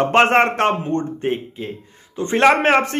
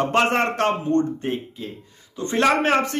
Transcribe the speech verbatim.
बाजार का मूड देख के। तो फिलहाल मैं आपसे